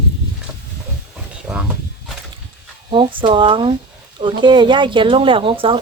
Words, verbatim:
สองหกสองโอเคย่ายเขียนลงแล้วหกสอง